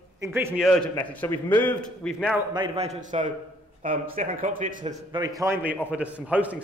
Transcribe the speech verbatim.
increasingly urgent message. So we've moved, we've now made arrangements. So um, Stefan Kotvitz has very kindly offered us some hosting